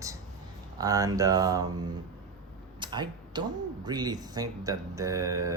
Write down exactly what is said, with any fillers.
and um, I don't really think that the